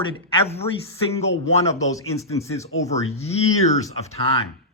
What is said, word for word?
recorded every single one of those instances over years of time.